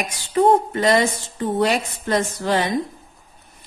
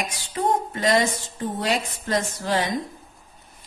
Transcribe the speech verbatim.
x two plus two x plus one